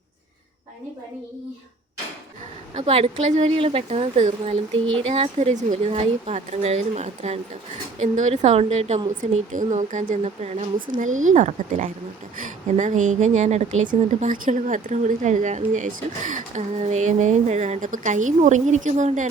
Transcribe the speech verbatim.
പണി പണി. അപ്പോൾ അടുക്കള ജോലികൾ പെട്ടെന്ന് തീർന്നാലും തീരാത്തൊരു ജോലി ഈ പാത്രം കഴുകൽ മാത്രമാണ് കേട്ടോ. എന്തോ ഒരു സൗണ്ട് കേട്ടോ അമ്മൂസ് എണീറ്റ് നോക്കാൻ ചെന്നപ്പോഴാണ്. അമ്മൂസ് നല്ല ഉറക്കത്തിലായിരുന്നു കേട്ടോ. എന്നാൽ വേഗം ഞാൻ അടുക്കളയിൽ ചെന്നിട്ട് ബാക്കിയുള്ള പാത്രം കൂടി കഴുകാമെന്ന് വിചാരിച്ചു. വേഗം വേഗം കഴുകാണ്ട്. അപ്പോൾ കൈ മുറിഞ്ഞിരിക്കുന്നതുകൊണ്ട്